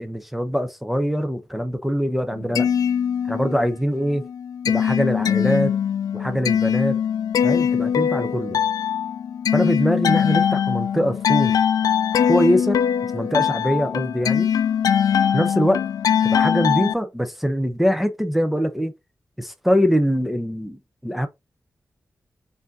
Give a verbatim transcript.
ان الشباب بقى الصغير والكلام ده كله يجي يقعد عندنا، لا احنا برضو عايزين ايه، تبقى حاجه للعائلات وحاجه للبنات، فاهم، تبقى تنفع لكله. فانا في دماغي ان احنا نفتح في منطقه تكون كويسه، مش منطقه شعبيه قصدي يعني، في نفس الوقت تبقى حاجه نظيفه، بس نديها حته زي ما بقول لك ايه، ستايل ال ال الأهم